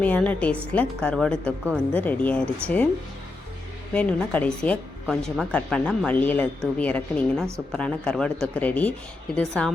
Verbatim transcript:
உண்மையான டேஸ்ட்டில் கருவாடு தொக்கு வந்து ரெடி ஆயிடுச்சு. வேணும்னா கடைசியாக கொஞ்சமாக கட் பண்ணால் மல்லி இலை தூவி இறக்குனீங்கன்னா சூப்பரான கருவாடு தொக்கு ரெடி. இது சாம்